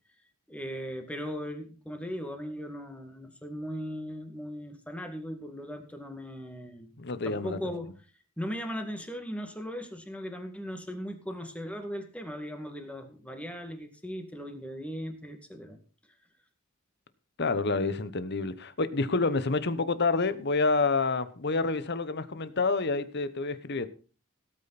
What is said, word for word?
Eh, pero eh, como te digo, a mí yo no, no soy muy, muy fanático y por lo tanto no me, No te llama la tampoco, atención. no me llama la atención y no solo eso, sino que también no soy muy conocedor del tema, digamos, de las variables que existen, los ingredientes, etcétera. Claro, claro, y es entendible. Oye, discúlpame, se me ha hecho un poco tarde. Voy a, voy a revisar lo que me has comentado y ahí te, te voy a escribir.